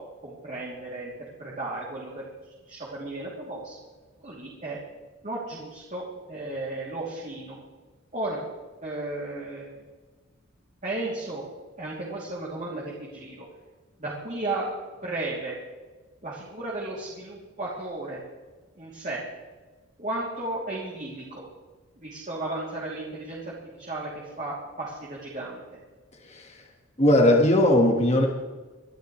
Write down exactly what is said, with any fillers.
comprendere, interpretare quello che, ciò che mi viene proposto, quello lì è lo aggiusto, eh, lo affino. Ora, eh, penso, e anche questa è una domanda che ti giro, da qui a breve, la figura dello sviluppatore in sé, quanto è in bilico, visto l'avanzare dell'intelligenza artificiale che fa passi da gigante? Guarda, io ho un'opinione